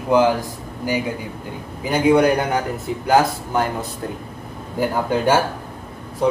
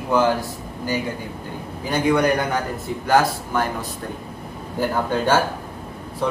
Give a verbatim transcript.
equals negative three. Pinag-iwalay lang natin si plus minus three. Then after that,